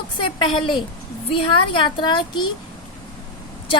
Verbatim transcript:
से पहले विहार यात्रा की